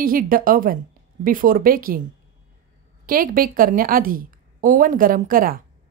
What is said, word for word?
Heat the oven before baking. Cake bake करण्याआधी oven गरम करा.